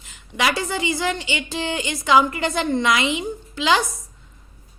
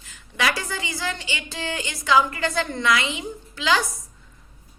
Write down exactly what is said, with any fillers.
That is the reason it uh, is counted as a nine plus